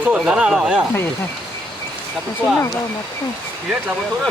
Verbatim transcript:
错，拿拿了，哎呀，差不多啊，别差不多了。